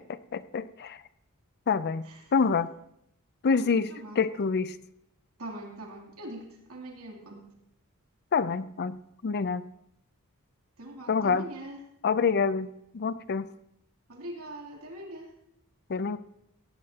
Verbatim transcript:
Está bem. Então vá. Depois diz Tá o que é bem, que tu viste. tá bem, tá bem. Eu digo-te, amanhã eu conto. Está bem. Olha, combinado. Então vá, Então até vá. amanhã. Obrigada. Bom descanso. Obrigada, até amanhã. Até amanhã.